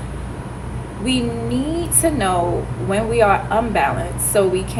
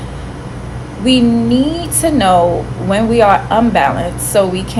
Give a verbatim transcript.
We need to know when we are unbalanced so we can